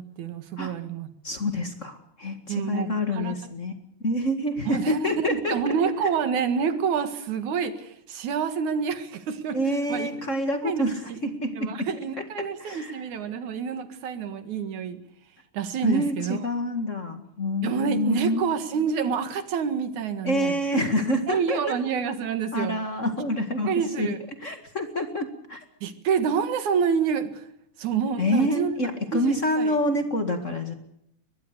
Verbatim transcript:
っていうのがすごいあります。そうですか。え、違いがあるんですね。でも猫はね、猫はすごい幸せな匂いがします。まあ、えー、嗅いだことない。まあ、犬飼いの人にしてみればね、その犬の臭いのもいい匂いらしいんですけど、えー、違うんだ。でもね、猫は信じる、もう赤ちゃんみたいなね、太陽の匂いがするんですよ。びっくりする。びっくり、なんでそんなに匂い。そう、もう、えー、いや、えくみさんの猫だからじゃ